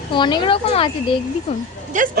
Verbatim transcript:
অনেক রকম আছে, দেখবি কোন জাস্ট